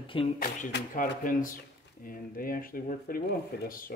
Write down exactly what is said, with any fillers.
king, excuse me, cotter pins, and they actually work pretty well for this. So